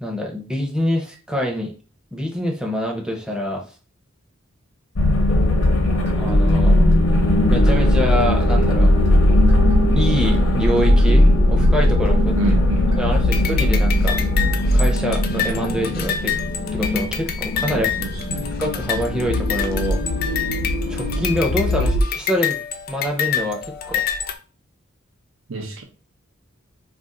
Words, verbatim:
なんだ、ビジネス界に、ビジネスを学ぶとしたら、あの、めちゃめちゃ、なんだろう、いい領域、深いところを特に、あの人一人でなんか、会社の エムアンドエー とかやってるってことは結構かなり深く幅広いところを、直近でお父さんの下で学べるのは結構、ね、